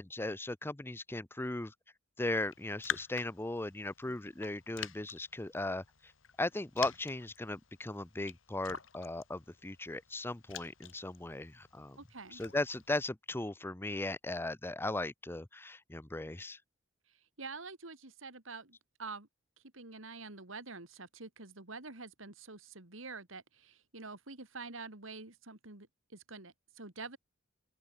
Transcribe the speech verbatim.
so so companies can prove they're, you know, sustainable and, you know, prove that they're doing business. 'Cause, uh, I think blockchain is gonna become a big part uh, of the future at some point in some way. Um, Okay. so that's a, that's a tool for me uh, uh, that I like to embrace. Yeah, I liked what you said about um, keeping an eye on the weather and stuff too, because the weather has been so severe that, you know, if we could find out a way something that is going to so devastate